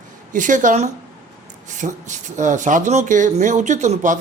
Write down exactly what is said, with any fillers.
इसके कारण साधनों के में उचित अनुपात